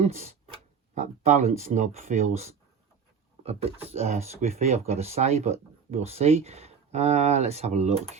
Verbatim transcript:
That balance knob feels a bit uh, squiffy, I've got to say, but we'll see. Uh, let's have a look.